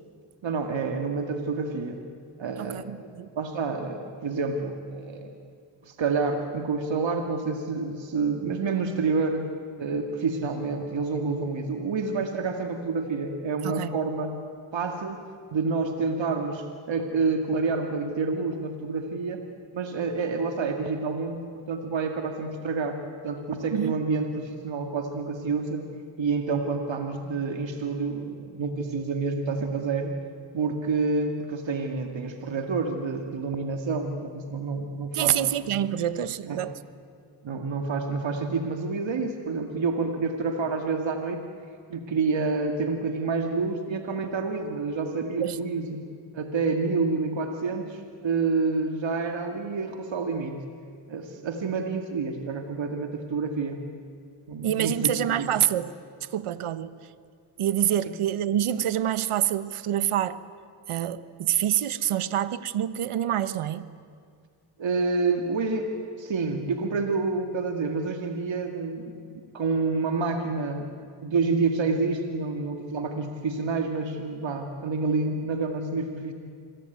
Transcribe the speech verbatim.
Não, não, é, é no momento da fotografia. Ok. Ah, lá está, por exemplo, eh, se calhar com o celular, não sei se, se- mas mesmo no exterior, eh, profissionalmente, eles não usam o ISO. O ISO vai estragar sempre a fotografia. É uma Ok. forma fácil de nós tentarmos eh, eh, clarear um bocadinho, ter luz na fotografia, mas eh, é, lá está, é digitalmente, portanto vai acabar sempre a estragar. Portanto, por isso é que no Uhum. ambiente profissional quase que nunca se usa, e então quando estamos de, em estúdio nunca se usa mesmo, está sempre a zero porque, porque eles têm, têm os projetores de, de iluminação, isso não, não, não Sim, faz, sim, sim, tem projetores, exato. não, não faz, não faz sentido, mas o ISO é isso, por exemplo, eu quando queria fotografar às vezes à noite e queria ter um bocadinho mais de luz, tinha que aumentar o ISO, mas eu já sabia que Pois. o ISO até mil, mil e quatrocentos eh, já era ali a roçar o limite. Acima disso ia estragar completamente a fotografia. E Não imagino que seja mais fácil. Desculpa, Cláudio. Ia dizer que imagino que seja mais fácil fotografar ah, edifícios que são estáticos do que animais, não é? Eh, hoje, sim, eu compreendo o que estás a dizer, mas hoje em dia, com uma máquina de hoje em dia que já existe, não, não estou a falar máquinas profissionais, mas vá, andem ali na gama semi-profissional